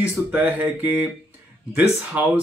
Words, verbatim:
चीज तो तय है कि दिस हाउस